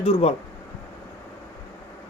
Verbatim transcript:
দুর্বল।